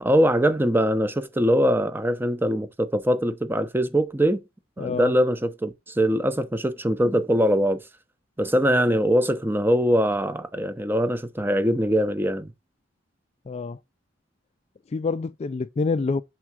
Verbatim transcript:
اه عجبني بقى. انا شفت اللي هو عارف انت المقتطفات اللي بتبقى على الفيسبوك دي، ده اه. اللي انا شفته، بس للاسف ما شفتش المسلسل كله على بعضه. بس انا يعني واثق ان هو، يعني لو انا شفته هيعجبني جامد يعني. اه، في برضو الاتنين اللي هو